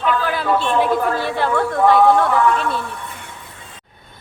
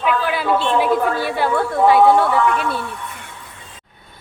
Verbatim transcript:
Expect করে আমি কিছু না কিছু নিয়ে যাব, তো তাই জন্য ওদের থেকে নিয়ে নিচ্ছি।